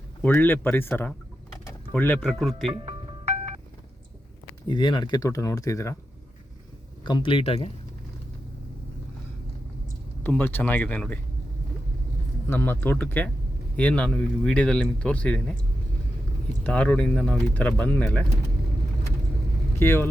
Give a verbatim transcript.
ಒಳ್ಳೆ ಪರಿಸರ, ಒಳ್ಳೆ ಪ್ರಕೃತಿ. ಇದೇನು ಅಡಿಕೆ ತೋಟ ನೋಡ್ತಿದ್ದೀರಾ, ಕಂಪ್ಲೀಟಾಗಿ ತುಂಬ ಚೆನ್ನಾಗಿದೆ ನೋಡಿ. ನಮ್ಮ ತೋಟಕ್ಕೆ ಏನು ನಾನು ಈ ವಿಡಿಯೋದಲ್ಲಿ ನಿಮಗೆ ತೋರಿಸಿದ್ದೀನಿ, ಈ ತಾರ್ ರೋಡಿಂದ ನಾವು ಈ ಥರ ಬಂದ ಮೇಲೆ ಕೇವಲ